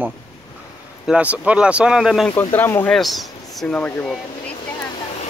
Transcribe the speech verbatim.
La, por la zona donde nos encontramos es, si no me equivoco.